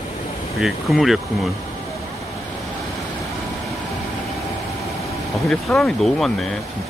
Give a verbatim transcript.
이게 그물이야, 그물. 아 근데 사람이 너무 많네 진짜.